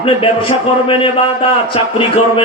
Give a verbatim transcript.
আপনি ব্যবসা করবেন ইবাদত, চাকরি করবেন